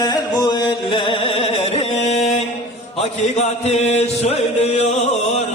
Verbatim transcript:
Bu ellerin hakikati söylüyor.